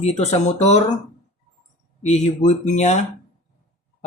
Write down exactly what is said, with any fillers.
dito sa motor, ihiboy po niya